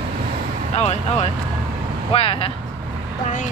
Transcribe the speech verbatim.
Ah ouais, ah ouais. Ouais. Ouais.